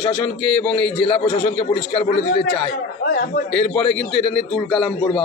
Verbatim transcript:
প্রশাসনকে এবং এই জেলা প্রশাসনকে পরিষ্কার বলে দিতে চাই, এরপরে কিন্তু এটা নিয়ে তুলকালাম করবো।